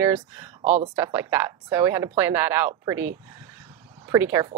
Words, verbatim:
all the stuff like that. So we had to plan that out pretty, pretty carefully.